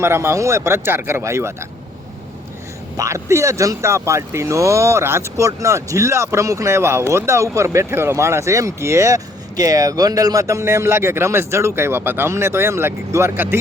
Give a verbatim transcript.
અમારામાં હું એ પ્રચાર કરવા આવ્યા હતા. ભારતીય જનતા પાર્ટીનો રાજકોટના જિલ્લા પ્રમુખના એવા હોદ્દા ઉપર બેઠેલો માણસ એમ કહે કે ગોંડલમાં તમને એમ લાગે કે રમેશ જડુક આવ્યા હતા, અમને તો એમ લાગે દ્વારકાધીશ